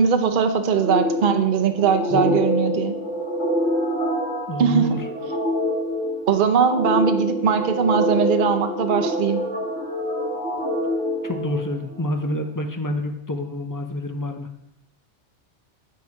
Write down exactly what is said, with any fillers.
Bize fotoğraf atarız artık kendimizinki daha güzel görünüyor diye. O zaman ben bir gidip markete malzemeleri almakla başlayayım. Çok doğru söyledin. Malzemeler, bakayım ben de bir dolabıma malzemelerim var mı?